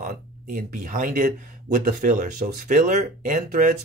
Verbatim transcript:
on in behind it with the filler. So filler and threads